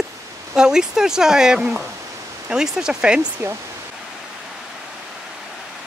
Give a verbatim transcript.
Well, at least there's a um, at least there's a fence here.